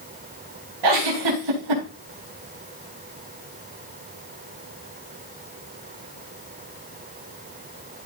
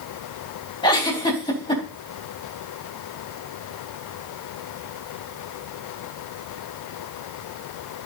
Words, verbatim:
(no speech)